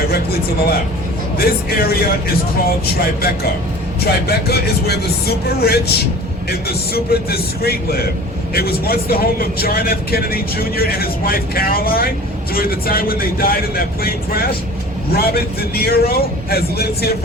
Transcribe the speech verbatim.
directly to the left. This area is called Tribeca. Tribeca is where the super rich and the super discreet live. It was once the home of John F. Kennedy Junior and his wife Caroline during the time when they died in that plane crash. Robert De Niro has lived here for